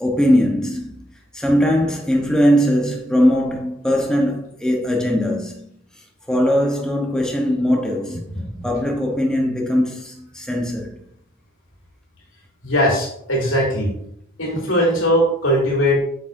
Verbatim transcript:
opinions. Sometimes influencers promote personal a- agendas. Followers don't question motives. Public opinion becomes censored. Yes, exactly. Influencer cultivate